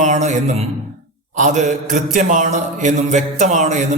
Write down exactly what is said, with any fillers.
ആണ് എന്നും അത് കൃത്യമാണ് എന്നും വ്യക്തമാണ് എന്നും